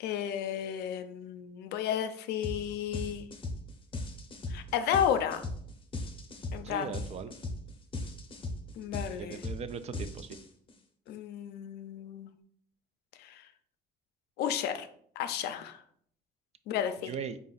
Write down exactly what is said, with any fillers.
Eh, voy a decir... ¿Es de ahora? En plan... Sí, es actual. Vale. Es de nuestro tiempo, sí. Mm... Usher, Asha. Voy a decir. Dre.